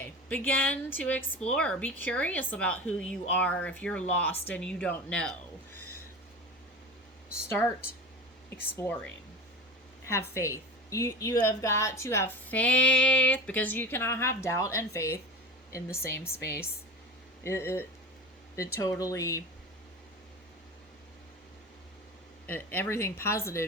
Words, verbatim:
Begin to explore. Be curious about who you are if you're lost and you don't know. Start exploring. Have faith. You, you have got to have faith, because you cannot have doubt and faith in the same space. It, it, it totally... Everything positive